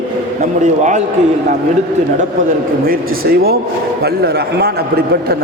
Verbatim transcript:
நம்முடைய வாழ்க்கையில் நாம் எடுத்து நடப்பதற்கு முயற்சி செய்வோம். வல்ல ரஹ்மான் அப்படிப்பட்ட